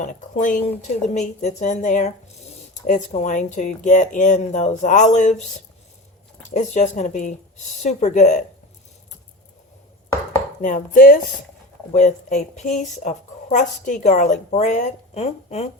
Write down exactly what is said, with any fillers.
going to cling to the meat that's in there. It's going to get in those olives. It's just going to be super good. Now this with a piece of crusty garlic bread. Mm, mm,